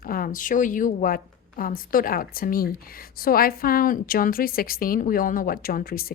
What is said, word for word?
um, show you what um, stood out to me. So I found John three sixteen. We all know what John three